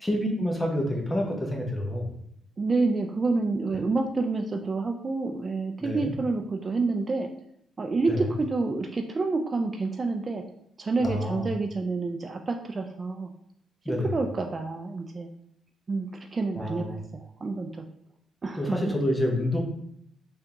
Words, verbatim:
티비 보면서 하기도 되게 편할 것 같다는 생각이 들어요. 네네. 그거는 왜 음악 들으면서도 하고 예 티비 네. 틀어 놓고도 했는데 아 네. 일리티클도 이렇게 틀어 놓고 하면 괜찮은데 저녁에 아. 잠자기 전에는 인제 아파트라서 네네. 시끄러울까 봐 인제 음 그렇게는 안 해 아. 봤어요 한 번도. 또 사실 저도 이제 운동